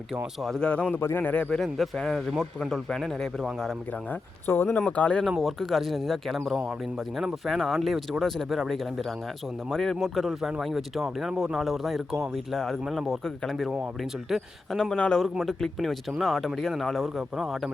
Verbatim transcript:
முக்கியம். ஸோ அதுக்காக தான் வந்து பார்த்திங்கன்னா நிறைய பேர் இந்த ஃபேன் ரிமோட் கண்ட்ரோல் ஃபேனை நிறைய பேர் வாங்க ஆரம்பிக்கிறாங்க. ஸோ வந்து நம்ம காலையில் நம்ம ஒர்க்குக்கு அர்ஜென்ட்டாக கிளம்புறோம் அப்படின்னு பார்த்திங்கன்னா நம்ம ஃபேன் ஆன்லேயே வச்சுட்டு கூட சில பேர் அப்படியே கிளம்பிடுறாங்க. ஸோ இந்த மாதிரி ரிமோட் கண்ட்ரோல் ஃபேன் வாங்கி வச்சிட்டோம் அப்படின்னா நம்ம ஒரு நாலு ஹவர் தான் இருக்கோம் வீட்டில், அதுக்கு மேலே நம்ம ஒர்க்குக்கு கிளம்பிடுவோம் அப்படின்னு சொல்லிட்டு நம்ம நாலு ஹவருக்கு மட்டும் கிளிக் பண்ணி வச்சிட்டோம்னா ஆட்டோமேட்டிக்காக அந்த நாலு ஹவருக்கு அப்புறம் ஆட்டோமேட்டிக்